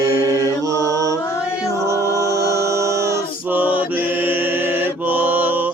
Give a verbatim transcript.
Господи, Боже.